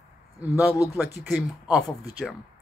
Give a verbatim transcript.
not look like you came off of the gym.